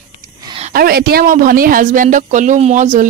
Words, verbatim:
আৰু এতিয়া মই ভনী হাজবেণ্ডক কলো মই